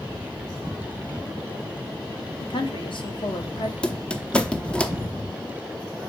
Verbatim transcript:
country is so full of predators.